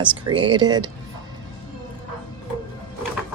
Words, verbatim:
has created.